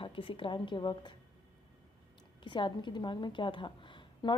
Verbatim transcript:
किसी क्राइम के वक्त किसी आदमी के दिमाग में क्या था,